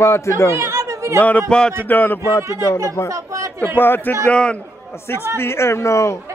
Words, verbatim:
Party done. No, the party done, the party done, the party, the party done. six p m now.